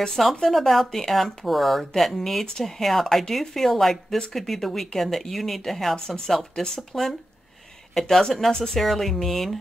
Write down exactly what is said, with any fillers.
There's something about the Emperor that needs to have, I do feel like this could be the weekend that you need to have some self-discipline. It doesn't necessarily mean